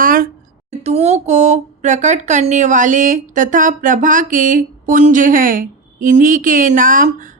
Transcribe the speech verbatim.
ऋतुओं को प्रकट करने वाले तथा प्रभा के पुंज हैं। इन्हीं के नाम